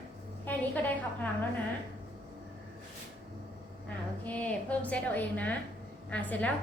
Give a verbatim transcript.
แค่นี้ก็ได้ขับพลังแล้วนะอ่าโอเคเพิ่มเซตเอาเองนะอ่าเสร็จแล้ว